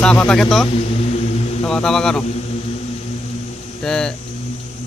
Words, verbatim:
চা পাতা খেত চা পাতা বাগানো তে